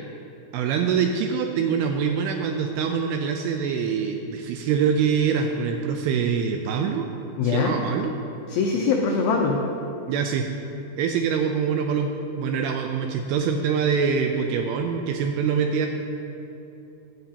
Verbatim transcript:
Hablando de chico, tengo una muy buena cuando estábamos en una clase de, de física, creo que era, con el profe Pablo. ¿Se ¿Ya? llamaba Pablo? Sí, sí, sí, el profe Pablo. Ya sí. Ese que era como bueno para los. Bueno, era como chistoso el tema de Pokémon, que siempre lo metía.